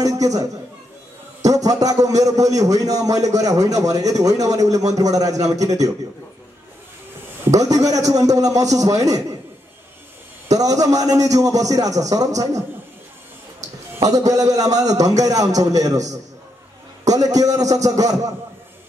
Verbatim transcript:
के छ त्यो फटाको मेरो बोली होइन मैले गरे होइन भने यदि होइन भने उले मन्त्रीबाट राजीनामा किन दियो गल्ती गरेको छु भने त उलाई महसुस भयो नि तर अझ माननीय ज्यूमा बसिरहेछ शरम छैन अझ बेला बेलामा धम्काइरा हुन्छ उले हेर्नुस् कसले के गर्न सक्छ गर